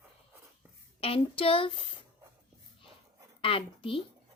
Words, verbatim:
enters at the